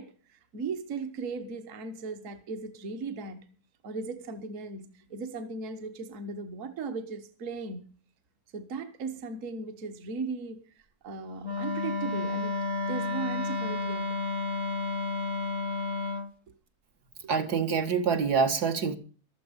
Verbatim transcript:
we still crave these answers, that is it really that, or is it something else, is it something else which is under the water which is playing. So that is something which is really uh, unpredictable, and it, there's no answer for it yet. I think everybody are searching